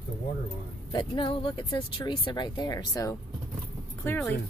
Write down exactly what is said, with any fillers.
The water line. But no, look, it says Teresa right there. So clearly